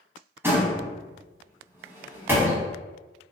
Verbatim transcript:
(no speech)